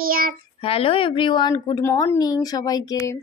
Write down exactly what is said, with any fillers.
Hello everyone, good morning সবাইকে।